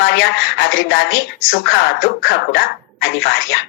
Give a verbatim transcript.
ಅನಿವಾರ್ಯ. ಆದ್ರಿಂದಾಗಿ ಸುಖ ದುಃಖ ಕೂಡ ಅನಿವಾರ್ಯ.